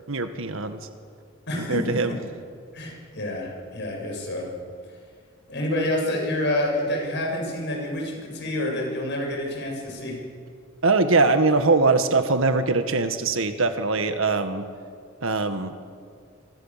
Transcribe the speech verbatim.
mere peons compared to him. Yeah, yeah, I guess so. Anybody else that you're uh, that you haven't seen that you wish you could see, or that you'll never get a chance to see? Oh uh, yeah, I mean a whole lot of stuff I'll never get a chance to see. Definitely. Um, um,